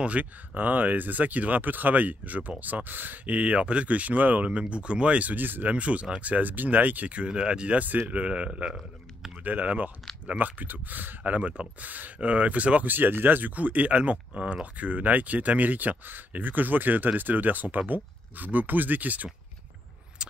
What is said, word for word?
changer, hein, et c'est ça qui devrait un peu travailler, je pense. Hein. Et alors peut-être que les Chinois ont le même goût que moi, ils se disent la même chose, hein, que c'est has-been Nike et que Adidas c'est le, la, la, la modèle à la mort, la marque plutôt, à la mode pardon. Euh, il faut savoir qu'aussi Adidas du coup est allemand, hein, alors que Nike est américain. Et vu que je vois que les résultats d'Estée Lauder sont pas bons, je me pose des questions.